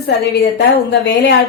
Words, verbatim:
சதவீதத்தை உங்க வேலையாட்கள்